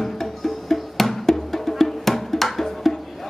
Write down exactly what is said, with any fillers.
(no speech)